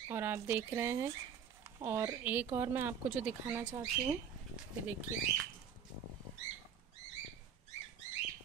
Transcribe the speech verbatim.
और आप देख रहे हैं। और एक और मैं आपको जो दिखाना चाहती हूँ, ये देखिए,